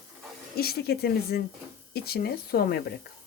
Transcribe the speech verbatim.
İçlik etimizin içini soğumaya bırakalım.